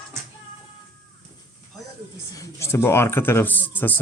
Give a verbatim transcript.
İşte bu arka tarafı